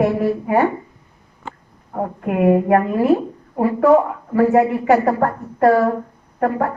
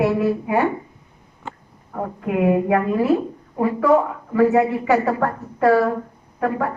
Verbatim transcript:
Teknik ya. Okey, yang ini untuk menjadikan tempat kita tempat